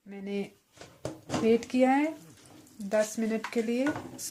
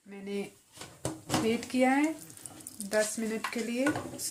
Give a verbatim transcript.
मैंने वेट किया है दस मिनट के लिए।